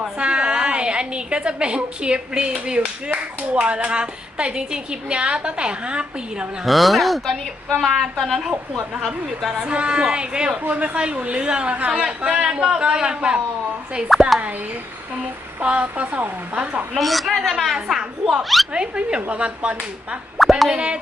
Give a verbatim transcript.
ใช่อันนี้ก็จะเป็นคลิปรีวิวเครื่องครัวนะคะแต่จริงๆคลิปนี้ตั้งแต่ห้าปีแล้วนะตอนนี้ประมาณตอนนั้นหกขวบนะคะพี่อยู่ตอนนั้นหกขวบก็ยังพูดไม่ค่อยรู้เรื่องนะคะแล้วก็น้ำมุกก็ยังแบบใสๆน้ำมุกปปสองปะน้ำมุกน่าจะมาสามขวบเฮ้ยพี่เหมียวประมาณปหนึ่งปะไม่แน่